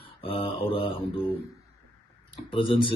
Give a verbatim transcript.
ಅವರ ಒಂದು ಪ್ರೆಸೆನ್ಸ್